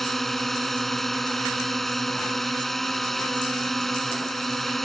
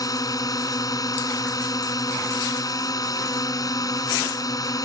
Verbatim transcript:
(no speech)